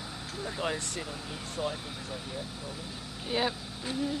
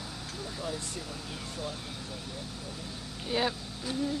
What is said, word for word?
The guy is sitting on the side of the Yep. Mm-hmm.